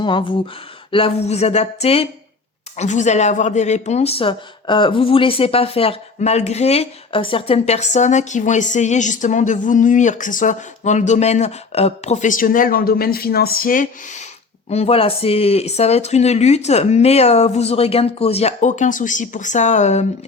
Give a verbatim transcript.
Hein, vous, là, vous vous adaptez. Vous allez avoir des réponses, euh, vous vous laissez pas faire, malgré euh, certaines personnes qui vont essayer justement de vous nuire, que ce soit dans le domaine euh, professionnel, dans le domaine financier. Bon voilà, c'est, ça va être une lutte, mais euh, vous aurez gain de cause. Il y a aucun souci pour ça, euh,